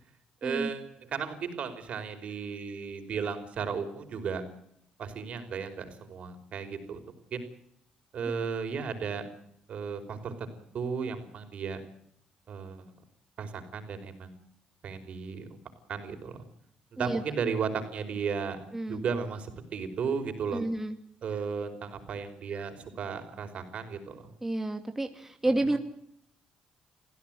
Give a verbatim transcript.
Mhm. Eee, karena mungkin kalau misalnya dibilang secara umum juga pastinya enggak ya, enggak semua kayak gitu tuh mungkin, eee, ya ada, eee, faktor tertentu yang memang dia, eee, rasakan dan emang pengen diungkapkan gitu loh. Entah Iya mungkin dari wataknya dia Mmm. juga memang seperti itu gitu loh, Mhm mhm. eee, tentang apa yang dia suka rasakan gitu loh. Iya, tapi ya dia bil